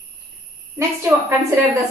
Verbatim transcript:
Next, consider the